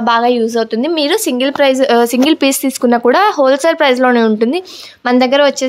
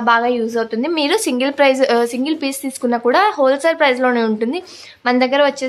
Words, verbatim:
బాగా యూజ్ అవుతుంది. మీరు సింగిల్ ప్రైస్ సింగిల్ పీస్ తీసుకున్నా కూడా హోల్సేల్ ప్రైస్లోనే ఉంటుంది. మన దగ్గర వచ్చేసి